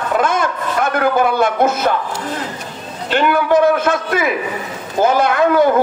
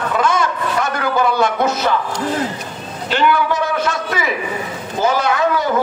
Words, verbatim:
রাগ, তাদের উপর আল্লাহ গুসা। তিন নম্বরের শাস্তি ওয়ালাআনহু